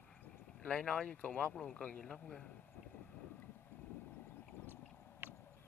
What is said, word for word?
Lấy nói với cậu móc luôn, cần gì lắm kìa.